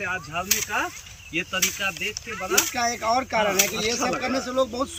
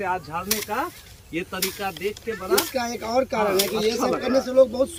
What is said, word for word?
आज झाड़ने का ये तरीका देख के बड़ा इसका एक और कारण है कि ये सब करने से लोग बहुत